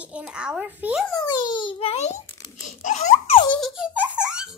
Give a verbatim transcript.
in our family, right?